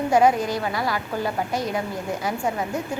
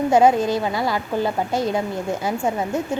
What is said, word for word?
சுந்தரர் இறைவனால் ஆட்கொள்ளப்பட்ட இடம் எது? ஆன்சர் வந்து திரு